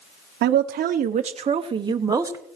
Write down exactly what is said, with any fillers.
I will tell you which trophy you most